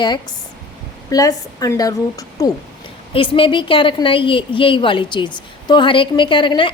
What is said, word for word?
X plus under root two, इसमें भी क्या रखना है, ये यही वाली चीज़। तो हर एक में क्या रखना है,